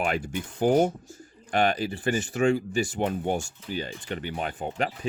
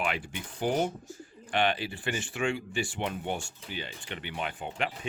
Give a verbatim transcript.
before uh, it had finished through. This one was, yeah, it's going to be my fault. That